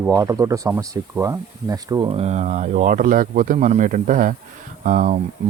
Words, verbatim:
Water తోటే సమస్య ఎక్కువ. నెక్స్ట్ ఈ వాటర్ లేకపోతే మనం ఏంటంటే